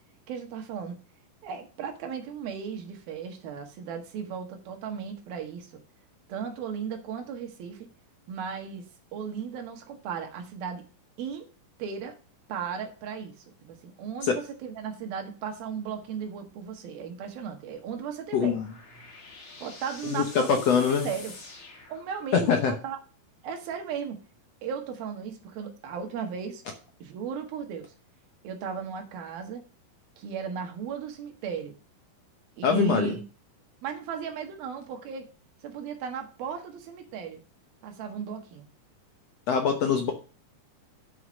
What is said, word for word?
que a gente tava falando, é praticamente um mês de festa, a cidade se volta totalmente para isso, tanto Olinda quanto Recife, mas Olinda não se compara, a cidade inteira para para isso. Tipo assim, onde Cê... você estiver na cidade, passa um bloquinho de rua por você, é impressionante, é onde você estiver. Uhum. Botado na música tocando, né? Sério. O meu amigo tá... é sério mesmo. Eu tô falando isso porque eu, a última vez, juro por Deus, eu tava numa casa que era na rua do cemitério. E... Ave Maria. Mas não fazia medo não, porque você podia estar na porta do cemitério. Passava um bloquinho. Tava botando os... Bo...